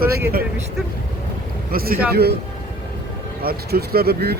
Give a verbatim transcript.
Sonra getirmiştim. Nasıl gidiyor? Artık çocuklar da büyüdü.